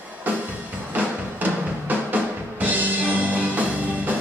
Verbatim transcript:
(no speech)